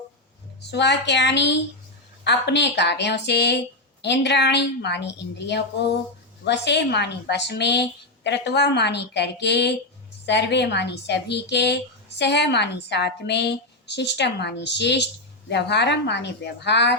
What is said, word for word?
स्वाक्यानि अपने कार्यों से, इंद्राणी मानी इंद्रियों को, वशे मानी वश में, कृत्वा मानी करके, सर्वे मानी सभी के, सह मानी साथ में, शिष्टम मानी शिष्ट, व्यवहारम मानी व्यवहार,